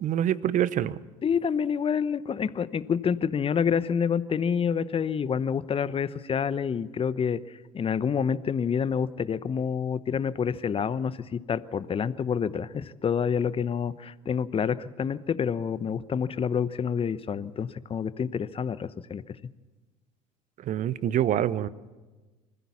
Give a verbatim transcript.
Uno sí es por diversión, ¿no? Sí, también igual encu- encu- encuentro entretenido la creación de contenido, ¿cachai? Igual me gustan las redes sociales y creo que en algún momento de mi vida me gustaría como tirarme por ese lado, no sé si estar por delante o por detrás, eso es todavía lo que no tengo claro exactamente, pero me gusta mucho la producción audiovisual, entonces como que estoy interesado en las redes sociales, ¿cachai? Mm, yo igual, weón.